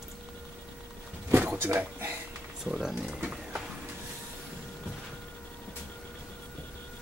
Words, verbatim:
こっちぐらい。そうだね。